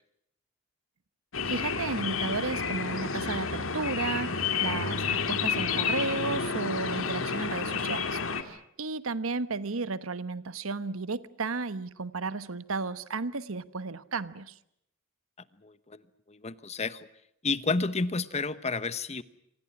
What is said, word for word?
Fíjate en indicadores como la tasa de apertura, las respuestas en correos o la interacción en redes sociales. Y también pedir retroalimentación directa y comparar resultados antes y después de los cambios. Ah, muy buen, muy buen consejo. ¿Y cuánto tiempo espero para ver si